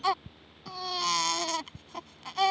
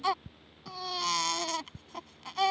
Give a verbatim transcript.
(no speech)